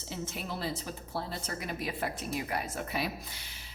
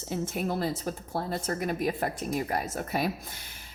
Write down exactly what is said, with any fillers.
entanglements with the planets are going to be affecting you guys, okay?